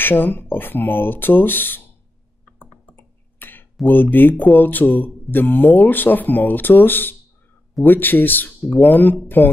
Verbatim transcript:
of maltose will be equal to the moles of maltose, which is one point